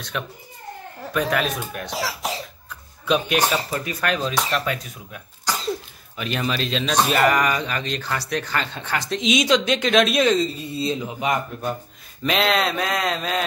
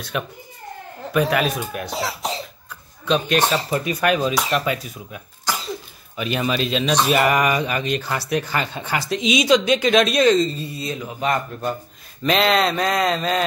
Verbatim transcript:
इसका पैंतालीस रुपया, इसका कप केक का फोर्टी फाइव और इसका पैंतीस रुपया। और ये हमारी जन्नत भी आ, आ गई खांसते खा, खांसते ई तो देख के डरिए ये लो, बाप रे बाप, मैं मैं मैं